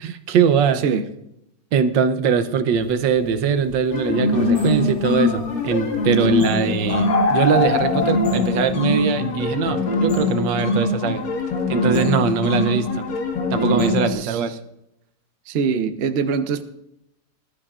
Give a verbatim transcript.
Qué guay. Sí. Entonces, pero es porque yo empecé desde cero, entonces uno le lleva como secuencia y todo eso. En- pero en la de, yo la de Harry Potter empecé a ver media y dije, no, yo creo que no me va a ver toda esta saga. Entonces, no, no me las he visto. Tampoco me hice las de Star Wars. Sí, eh, de pronto es